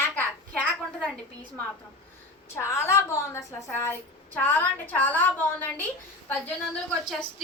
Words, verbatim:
క్యాక్ క్యాక్ ఉంటుందండి పీస్ మాత్రం. చాలా బాగుంది అసలు శారీ, చాలా అంటే చాలా బాగుందండి. పద్దెనిమిది వందలకు వచ్చేసి